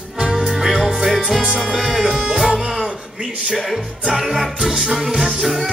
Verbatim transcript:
Mais en fait on s'appelle Romain Michel, t'as la touche de nous.